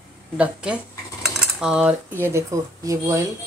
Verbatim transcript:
ढक के। और ये देखो ये बॉयल